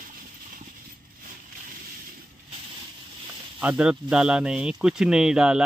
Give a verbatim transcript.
अदरक डाला नहीं, कुछ नहीं डाला।